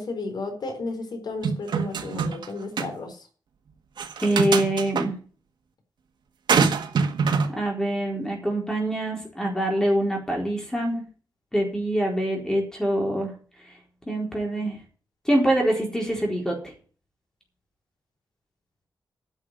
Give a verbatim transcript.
ese bigote, necesito en los próximos minutos. ¿Dónde está Ros? Eh, a ver, ¿me acompañas a darle una paliza? Debí haber hecho... ¿Quién puede? ¿Quién puede resistirse ese bigote?